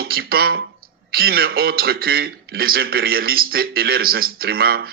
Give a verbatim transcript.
occupants qui n'est autre que les impérialistes et leurs instruments